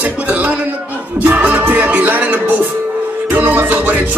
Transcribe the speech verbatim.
Check with the line in the booth. When the P I be line in the booth. Don't know my soul, but they